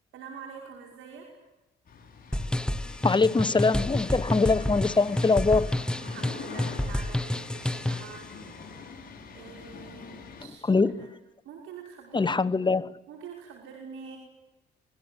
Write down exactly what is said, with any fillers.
السلام عليكم، ازيك؟ وعليكم السلام. الحمد لله يا باشمهندسة، انت الاخبار؟ كل ممكن تخبرني الحمد لله. ممكن تخبرني